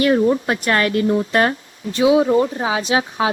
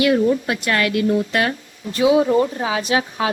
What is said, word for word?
ये रोड पचाए ॾिनो त जो रोड राजा खाधो